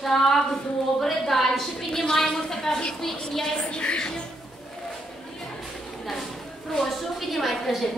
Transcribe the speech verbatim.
Так, добре. Дальше піднімаємося, кажуть, ви ім'я і прізвище. Прошу, піднімайте, кажи.